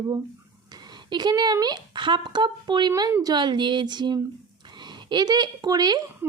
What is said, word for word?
এখানে আমি half cup পরিমাণ জল দিয়েছি। এতে করে